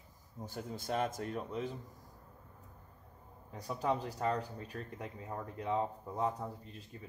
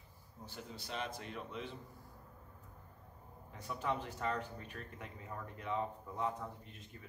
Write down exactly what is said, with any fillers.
I'm going to set them aside so you don't lose them. And sometimes these tires can be tricky, they can be hard to get off, but a lot of times if you just give it